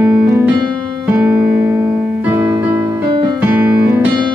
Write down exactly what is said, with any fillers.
(no speech)